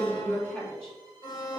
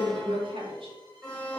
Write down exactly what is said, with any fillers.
into a carriage.